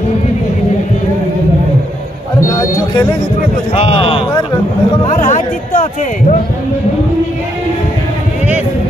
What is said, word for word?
जो खेले जितने कुछ हार जीत तो আছে।